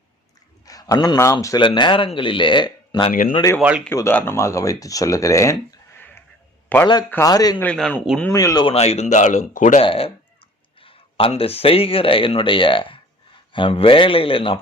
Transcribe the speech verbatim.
ஆனால் நாம் சில நேரங்களிலே, நான் என்னுடைய வாழ்க்கை உதாரணமாக வைத்து சொல்லுகிறேன், பல காரியங்களில் நான் உண்மையுள்ளவனாக இருந்தாலும் கூட அந்த செய்கிற என்னுடைய வேலையில் நான்